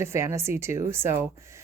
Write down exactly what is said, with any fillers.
fantasy too, so